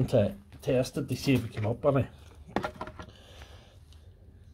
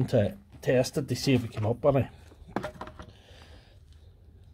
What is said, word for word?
to test it to see if we can up on it.